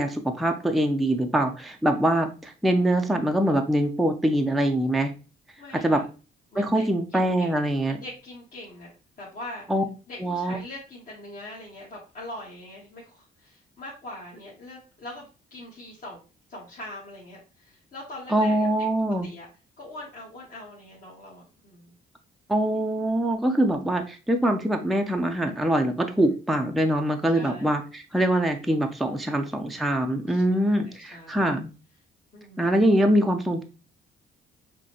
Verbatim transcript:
สุขภาพตัวเองดีหรือเปล่า แบบว่าเน้นเนื้อสัตว์ มันก็เหมือนแบบเน้นโปรตีน อะไรอย่างงี้ไหม? ไม่ อาจจะแบบไม่ค่อยกินแป้ง อะไรอย่างเงี้ย เด็กกินเก่งอะ แบบว่าอ๋เด็กผู้ชายอ เลือกกินแต่เนื้อ อะไรอย่างเงี้ย แบบอร่อยไง ไม่ ค มากกว่าเนี้ย เลือก แล้วแบบกินทีสอง สอง ชาม อะไรอย่างเงี้ย แล้วตอนแอ๋อ รก ๆ อะ เด็กปกติอะก็อ้วนเอา ๆ อะไรเงี้ย น้องเราอะ อืม อ๋อ ก็คือแบบว่าด้วยความที่แบบแม่ทำอาหารอร่อย แล้วก็ถูกปากด้วยเนาะ มันก็เลใชยแบบว่า ่ เขาเรียกว่าอะไรอะ กินแบบ สอง ชาม สอง ชาม อืใช่ ม ใช่ ค่ะ อือ อา แล้วอย่างงี้ก็มีความทรง